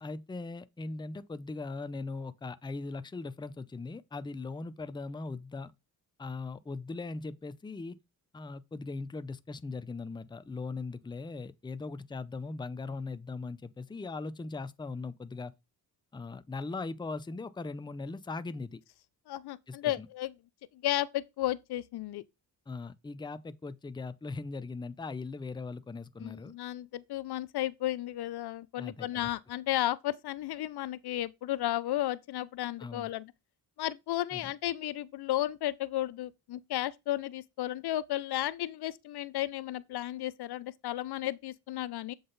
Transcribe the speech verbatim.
అయితే ఏంటంటే కొద్దిగా నేను ఒక ఐదు లక్షలు డిఫరెన్సొచ్చింది. అది లోన్ పెడదామా? వద్దా? ఆహ్, వద్దులే అని చెప్పేసి ఆహ్, కొద్దిగా ఇంట్లో డిస్కషన్ జరిగిందనమాట. లోన్ ఎందుకులే ఏదో ఒకటి చేద్దాము. బంగారం అన్నా ఇద్దాము అని చెప్పేసి ఈ ఆలోచన చేస్తా ఉన్నాం కొద్దిగా. ఆహ్, నెలలో అయిపోవాల్సింది ఒక రెండు, మూడు నెలలు సాగిందిది ఆహా! అంటే డిస్కషన్. ఎగ్ చ్ గ్యాప్ ఎక్కువొచ్చేసింది. ఆ! ఈ గ్యాప్ ఎక్కువొచ్చే గ్యాప్‌లో ఏం జరిగిందంటే ఆ ఇల్లు వేరే వాళ్ళు కొనేసుకున్నారు. హ్మ్. అంతే రెండు మంత్స్ అయిపోయింది గదా! కొన్ని అదే కొన్ని కదా! ఆహ్, అంటే ఆఫర్స్ అనేవి మనకి ఎప్పుడు రావు. వచ్చినప్పుడే అవును. అందుకోవాలంట. మరి పోనీ అదే. అంటే మీరిప్పుడు లోన్ పెట్టకూడదు. హ్మ్. క్యాష్‌తోనే తీసుకోవాలంటే ఒక ల్యాండ్ ఇన్వెస్ట్‌మెంట్ అయినా ఏమైనా ప్లాన్ చేసారా? అంటే స్థలం అనేది తీసుకున్నా గాని